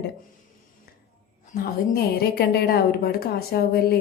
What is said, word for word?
അത് നേരെ കണ്ടേടാ, ഒരുപാട് കാശാവുമല്ലേ.